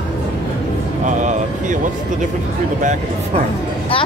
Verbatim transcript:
Uh, Kia, what's the difference between the back and the front?